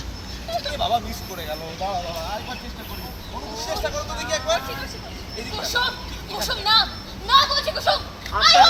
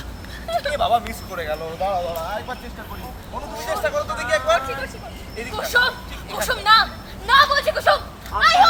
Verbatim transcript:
এ বাবা মিস করে গেল। দাঁড়া দাঁড়া আরেকবার চেষ্টা করি। অনু তুমি চেষ্টা করো তো দেখি একবার। কুসুম কুসুম না না বলছি কুসুম আয়ো